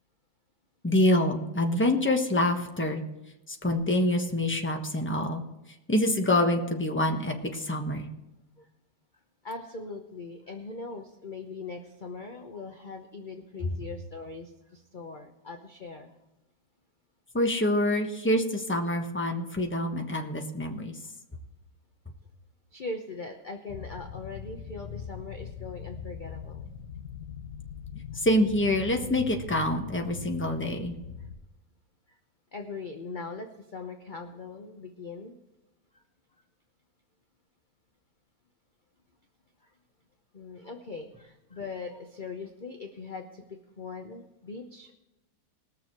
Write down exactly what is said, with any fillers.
Deal, adventures, laughter, spontaneous mishaps, and all. This is going to be one epic summer. Absolutely. And who knows, maybe next summer we'll have even crazier stories to store, uh, to share. For sure, here's to summer fun, freedom, and endless memories. Cheers to that. I can uh, already feel the summer is going unforgettable. Same here, let's make it count every single day. Agreed. Now let's the summer countdown begin. Mm, okay, but seriously, if you had to pick one beach